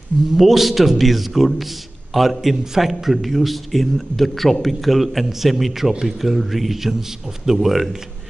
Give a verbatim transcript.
Most of these goods are in fact produced in the tropical and semi-tropical regions of the world.